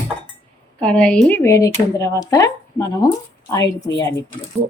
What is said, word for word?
కడాయి వేడెక్కిన తర్వాత మనము ఆయిల్ పోయాలి. ఇప్పుడు